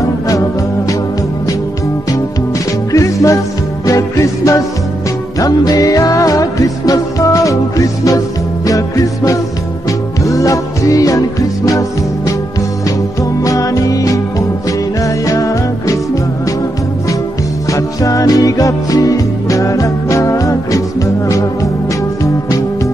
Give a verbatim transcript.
Christmas, yeah Christmas, Nambeya Christmas, oh Christmas, yeah Christmas, Lapti and Christmas, Tomani Pontinaya Christmas, Achani Gapti Nana Christmas.